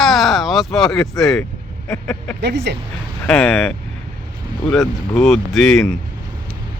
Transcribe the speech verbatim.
মাছ পাওয়া গেছে দেখেছেন? হ্যাঁ পুরো ভূত দিন।